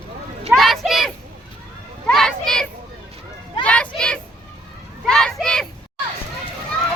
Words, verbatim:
Justice! Justice! Justice! Justice!